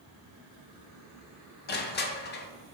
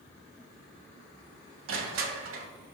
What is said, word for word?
(no speech)